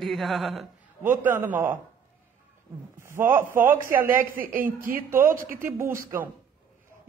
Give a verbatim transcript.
Yeah. Voltando, ó. Fogue-se, alegre-se em ti todos que te buscam.